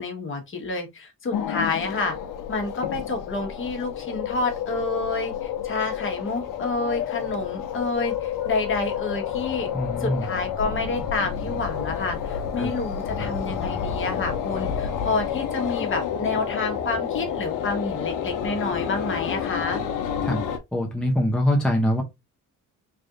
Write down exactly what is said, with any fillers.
ในหัวคิดเลย สุดท้ายอะค่ะ มันก็ไปจบลงที่ลูกชิ้นทอดเอย ชาไข่มุกเอย ขนมเอย ใด ๆ เอย ที่อืสุดท้ายม ก็ไม่ได้ตามที่หวังอะค่ะ ไมค่รรับ ู้จะทำยังไงดีอะค่ะคุณ พอที่จะมีแบบแนวทางความคิด หรือความเห็นเล็ก ๆ น้อย ๆ บ้างไหมอะคะ? ครับ โอ้ ตรงนี้ผมก็เข้าใจนะว่า